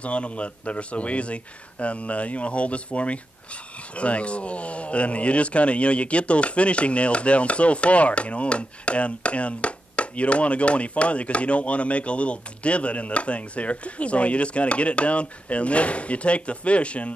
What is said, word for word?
on them that, that are so mm-hmm. easy. And uh, you want to hold this for me? Thanks. Oh. And you just kind of, you know, you get those finishing nails down so far, you know, and and and you don't want to go any farther because you don't want to make a little divot in the things here. So you just kind of get it down, and then you take the fish and